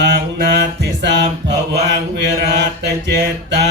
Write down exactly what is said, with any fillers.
อังนาทิสัมภวังวิราตเจตา